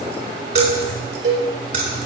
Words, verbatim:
(no speech)